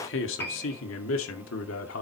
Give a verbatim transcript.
case of seeking admission through that